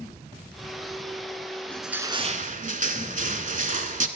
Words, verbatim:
(no speech)